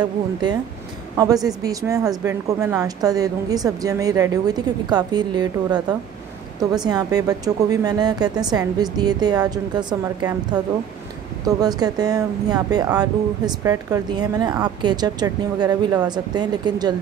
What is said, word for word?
भूनते हैं। और बस इस बीच में हस्बैंड को मैं नाश्ता दे दूँगी। सब्जियाँ मेरी रेडी हो गई थी क्योंकि काफ़ी लेट हो रहा था। तो बस यहाँ पे बच्चों को भी मैंने कहते हैं सैंडविच दिए थे, आज उनका समर कैंप था। तो तो बस कहते हैं यहाँ पे आलू स्प्रेड कर दिए हैं मैंने। आप केचप चटनी वगैरह भी लगा सकते हैं, लेकिन जल्दी